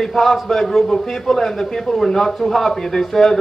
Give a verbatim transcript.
He passed by a group of people, and the people were not too happy. They said,